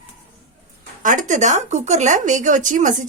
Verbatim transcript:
அடுத்ததா குக்கர்ல வேக வச்சு மசிச்சு